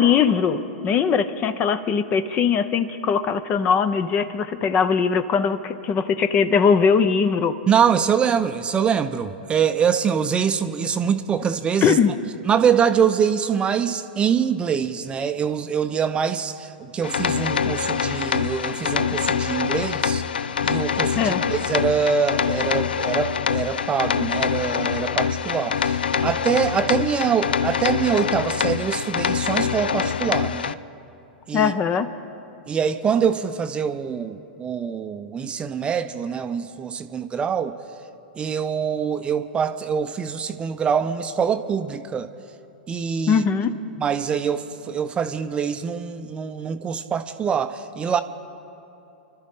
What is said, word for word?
livro, lembra que tinha aquela filipetinha assim que colocava seu nome o dia que você pegava o livro, quando que você tinha que devolver o livro? Não, isso eu lembro, isso eu lembro. É, é assim, eu usei isso, isso muito poucas vezes. Né? Na verdade, eu usei isso mais em inglês, né? Eu, eu lia mais, que eu fiz um curso de, eu fiz um curso de inglês e o curso é. de inglês era, era, era, era pago, né? Era, era particular. Até, até, minha, até minha oitava série eu estudei só em escola particular. E, uhum. e aí quando eu fui fazer o, o, o ensino médio, né, o, o segundo grau, eu, eu, part, eu fiz o segundo grau numa escola pública. E, uhum. Mas aí eu, eu fazia inglês num, num, num curso particular. E lá